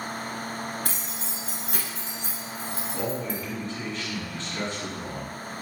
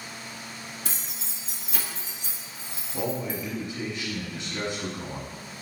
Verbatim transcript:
All that invitation and discuss were gone.